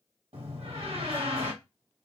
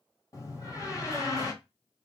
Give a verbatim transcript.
(no speech)